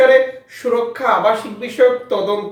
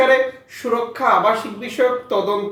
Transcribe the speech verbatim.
সুরক্ষা আবাসিক বিষয়ক তদন্ত